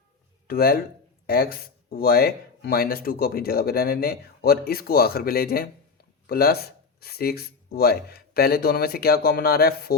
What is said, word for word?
Twelve x Y minus two को अपनी जगह पे रहने दें और इसको आखिर पे ले जाएं प्लस सिक्स वाई। पहले दोनों में से क्या कॉमन आ रहा है, फोर